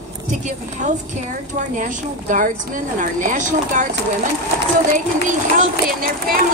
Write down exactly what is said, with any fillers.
to give health care to our National Guardsmen and our National Guardswomen so they can be healthy and their families